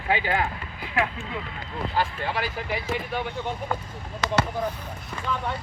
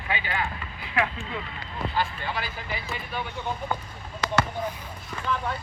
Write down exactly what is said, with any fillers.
সাইডে হ্যাঁ আস্তে আমার এই সাইডে এই সাইডে দাও বসে গল্প করতেছি গল্প করার